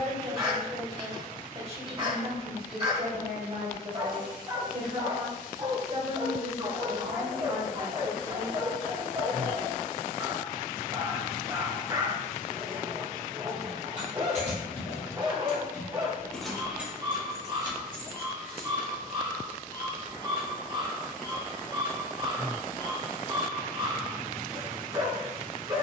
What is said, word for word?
very young age, like uh, like she became confused with seven and multiple. In her heart, seven was destruction and heart that was rebirth.